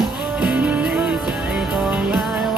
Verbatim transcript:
(no speech)